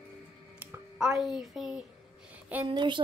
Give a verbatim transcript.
Ivy, and there's like